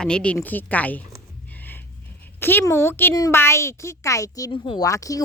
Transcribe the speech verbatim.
อันนี้ดินขี้ไก่ขี้หมูกินใบขี้ไก่กินหัวขี้